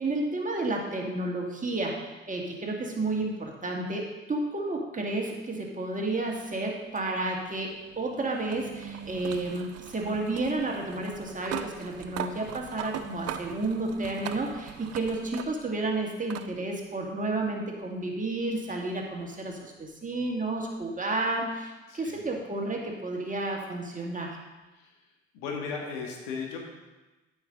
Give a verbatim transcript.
En el tema de la tecnología, eh, que creo que es muy importante, ¿tú cómo crees que se podría hacer para que otra vez em, se volvieran a retomar estos hábitos, que la tecnología pasara como a segundo término y que los chicos tuvieran este interés por nuevamente convivir, salir a conocer a sus vecinos, jugar? ¿Qué se te ocurre que podría funcionar? Bueno, mira, este, yo